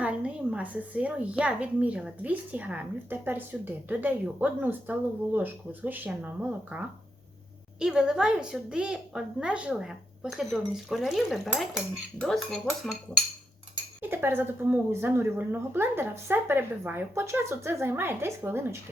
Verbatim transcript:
Загальної маси сиру я відміряла двісті грамів. Тепер сюди додаю одну столову ложку згущеного молока і виливаю сюди одне желе. Послідовність кольорів вибирайте до свого смаку. І тепер за допомогою занурювального блендера все перебиваю. По часу це займає десь хвилиночки.